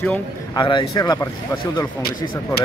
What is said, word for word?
Agradecer la participación de los congresistas por